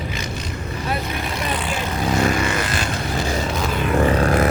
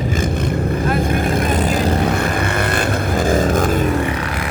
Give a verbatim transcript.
I was reading about